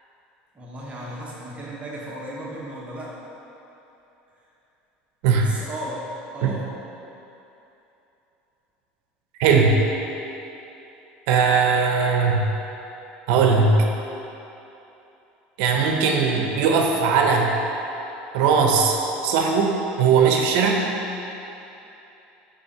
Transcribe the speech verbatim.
والله على حسب مكان النجفة قريبة منه ولا لأ. بس اه اه حلو. آه هقول لك، يعني ممكن يقف على راس صاحبه وهو ماشي في الشارع.